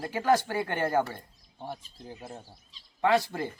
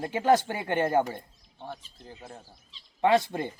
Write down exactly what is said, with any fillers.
કેટલા સ્પ્રે કર્યા છે આપણે? પાંચ સ્પ્રે કર્યા હતા. પાંચ સ્પ્રે